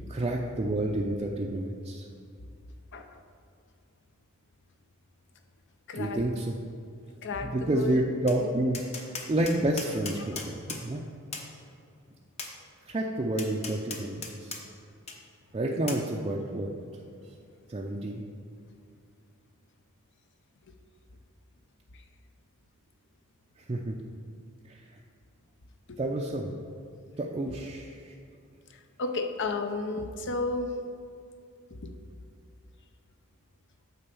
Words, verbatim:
Crack the world in thirty minutes. You Crack, think so? crack the Because world. we're talking like best friends before, you know? Crack the world in thirty minutes. Right now it's about what? seventeen. That was some. Oh, shh. Okay, um, so